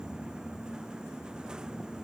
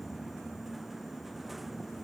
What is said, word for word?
(no speech)